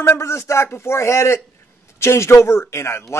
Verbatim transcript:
Remember this stock before I had it changed over, and I like